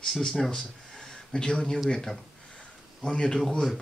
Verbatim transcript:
Стеснялся. Но дело не в этом. Он мне другое